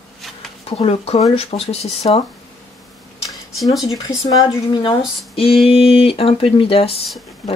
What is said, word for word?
pour le col, je pense que c'est ça. Sinon c'est du Prisma, du Luminance et un peu de Midas.